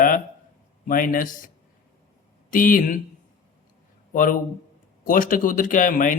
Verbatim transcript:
minus तीन और कोष्टक के उधर क्या है माइनस